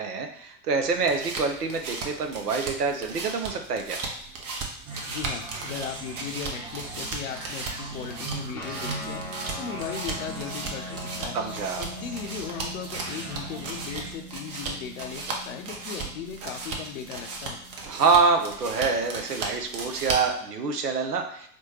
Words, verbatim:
है, तो ऐसे में एच डी क्वालिटी में देखने पर मोबाइल डेटा जल्दी ख़त्म हो सकता है क्या? जी हाँ, अगर आप यूट्यूब या नेटफ्लिक्स जैसी ऐप में अच्छी क्वालिटी में वीडियो देखते हैं तो मोबाइल डेटा जल्दी खत्म हो सकता है। समझा। एच डी वीडियो आमतौर पर एक घंटे में डेढ़ से तीन जी बी डेटा ले सकता है, जबकि एच डी में काफ़ी कम डेटा लगता है। हाँ वो तो है। वैसे लाइव स्पोर्ट्स या न्यूज़ चैनल ना